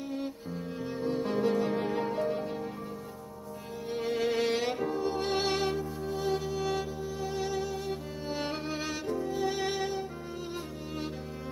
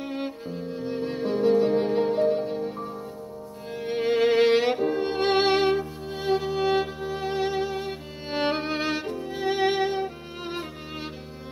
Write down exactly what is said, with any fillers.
(no speech)